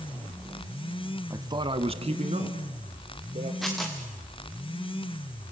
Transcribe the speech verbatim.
I thought I was keeping up.